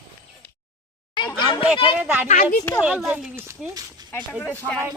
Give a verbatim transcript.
আমরা এখানে দাঁড়িয়ে আছি এই যে লিপস্টিক এটা সবাই